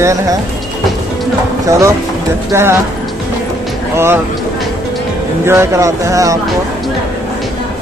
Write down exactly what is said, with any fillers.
है। चलो देखते हैं और एंजॉय कराते हैं आपको।